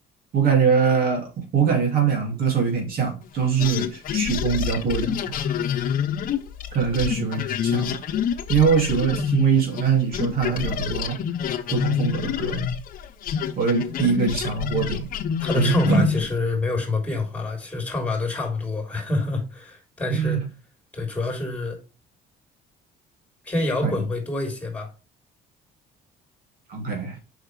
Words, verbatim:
我感觉我感觉他们两个歌手有点像，都是曲风比较多一点，可能跟许巍有点像。因为我许巍只听过一首，但是你说他有很多不同风格的歌，我第一个就想到郭顶。他的唱法其实没有什么变化了，其实唱法都差不多，但是嗯，对，主要是偏摇滚对会多一些吧。，OK。